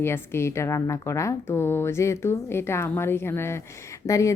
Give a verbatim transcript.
আজকে এটা রান্না করা। তো যেহেতু এটা আমার এখানে দাঁড়িয়ে